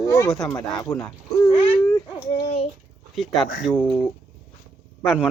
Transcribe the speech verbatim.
โอ้บ่ธรรมดาพุ่นน่ะพิกัดอยู่บ้านหัว